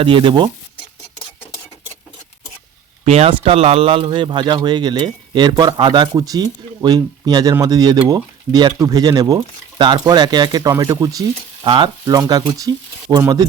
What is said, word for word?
দিয়ে দেব। পেঁয়াজটা লাল লাল হয়ে ভাজা হয়ে গেলে এরপর আদা কুচি ওই পেঁয়াজের মধ্যে দিয়ে দেব, দিয়ে একটু ভেজে নেব। তারপর একে একে টমেটো কুচি আর লঙ্কা কুচি ওর মধ্যে